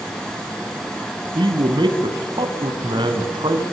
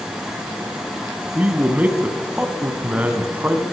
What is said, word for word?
He will make the toughest man fight